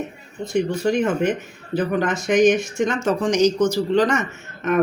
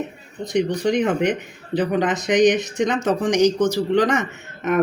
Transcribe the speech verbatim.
পঁচিশ বছরই হবে, যখন রাজশাহী এসেছিলাম তখন এই কচুগুলো না